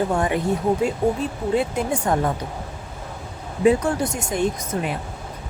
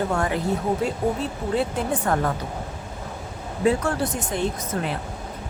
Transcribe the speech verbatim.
ਵਾ ਰਹੀ ਹੋਵੇ, ਉਹ ਵੀ ਪੂਰੇ ਤਿੰਨ ਸਾਲਾਂ ਤੋਂ। ਬਿਲਕੁਲ ਤੁਸੀਂ ਸਹੀ ਸੁਣਿਆ,